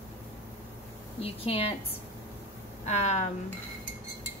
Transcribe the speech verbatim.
You can't, um,